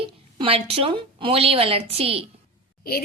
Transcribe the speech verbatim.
மற்றும் மொழி வளர்ச்சி.